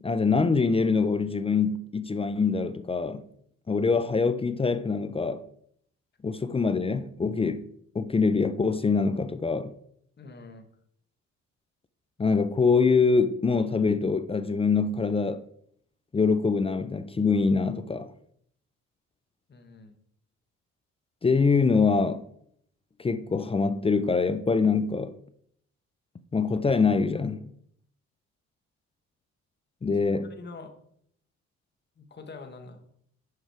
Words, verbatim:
あ、じゃあ何時に寝るのが俺自分一番いいんだろうとか、俺は早起きタイプなのか、遅くまで起き、起きれる夜行性なのかとか、うん。なんかこういうものを食べると、あ、自分の体喜ぶな、みたいな気分いいなとか、っうん。ていうのは結構ハマってるから、やっぱりなんか、まあ、答えないじゃん。それなりで、の答えは何なの？